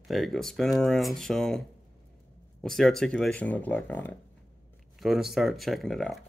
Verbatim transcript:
There you go, spin around, show. What's the articulation look like on it? Go ahead and start checking it out.